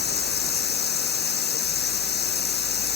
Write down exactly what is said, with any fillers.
(no speech)